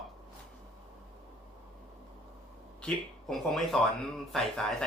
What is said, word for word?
คลิปผมคงไม่สอนใส่สาย